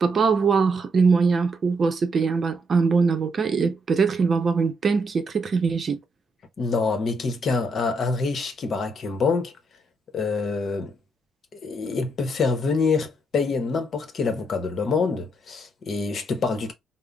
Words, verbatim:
va pas avoir les moyens pour euh, se payer un, ba- un bon avocat et peut-être il va avoir une peine qui est très très rigide. Non, mais quelqu'un, un, un riche qui braque une banque, euh, il peut faire venir payer n'importe quel avocat de le monde. Et je te parle du